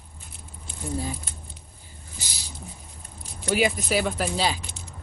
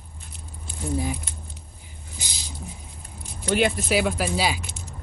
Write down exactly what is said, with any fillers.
The neck. What do you have to say about the neck?